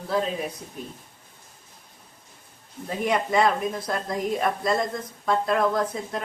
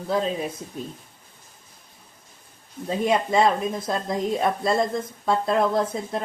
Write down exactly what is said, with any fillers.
सुंदर रेसिपी. दही आपल्या आवडीनुसार, दही आपल्याला जर पातळ हवं असेल तर